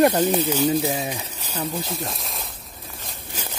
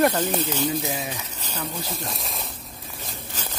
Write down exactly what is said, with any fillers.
달리는 게 있는데 한번 보시죠.